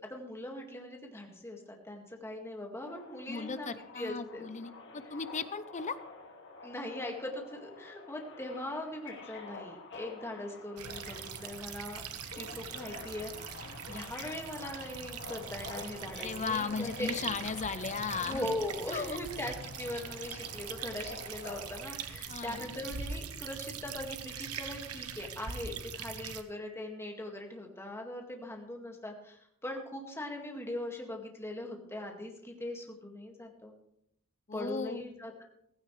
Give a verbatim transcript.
आता मुलं म्हटले म्हणजे ते धाडसी असतात. त्यांचं काही नाही बाबा, पण मुलं मुलींना भीती करतात, असते. मुलींनी मग तुम्ही ते पण केलं? नाही ऐकतच मग तेव्हा मी म्हटलं, "नाही, एक धाडस करून मी बघितलंय. मला ती चूक माहिती आहे. ह्यावेळी मला नाही करता येणार हे अरे धाडस." मी वाह! म्हणजे म्हणजे तुम्ही शहाण्या झाल्या. हो. त्या चुकीवरनं मी शिकले. तो धडा शिकलेला होता ना. हां. त्यानंतर म्हणजे मी सुरक्षितता बघितली, की चलो ठीक आहे, आहे ते खाली वगैरे ते नेट वगैरे ठेवतात, तर ते बांधून असतात. पण खूप सारे मी व्हिडिओ असे बघितलेले होते आधीच, की ते सुटूनही जातं, हो. पडूनही जातात.